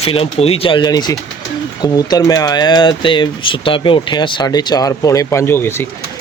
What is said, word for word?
Film ਪੂਰੀ ਚੱਲ ਜਾਣੀ ਸੀ। ਕਬੂਤਰ ਮੈਂ ਆਇਆ ਤੇ ਸੁੱਤਾ ਪਿਆ, ਉੱਠਿਆ ਸਾਢੇ ਚਾਰ ਪੌਣੇ ਪੰਜ ਹੋ ਗਏ ਸੀ।